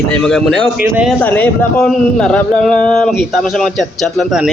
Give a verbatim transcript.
Hindi magamu na. Okay na yan, tani. Wala akong narab lang uh, makita mo sa mga chat-chat lang, tani.